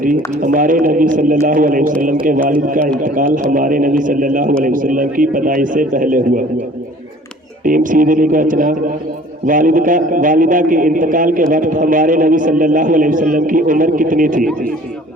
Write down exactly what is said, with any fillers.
हमारे नबी सल्लल्लाहु अलैहि वसल्लम के वालिद का इंतकाल हमारे नबी सल्लल्लाहु अलैहि वसल्लम की पैदाइश से पहले हुआ। टीम सीधे का रचना वालिद का वालिदा के इंतकाल के वक्त हमारे नबी सल्लल्लाहु अलैहि वसल्लम की उम्र कितनी थी?